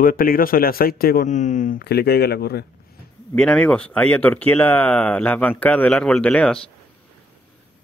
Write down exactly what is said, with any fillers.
Súper peligroso el aceite con que le caiga la correa. Bien amigos, ahí atorqué la, las bancadas del árbol de levas.